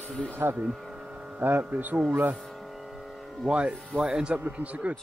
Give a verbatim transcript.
that it's having, uh, but it's all uh, why, why it ends up looking so good.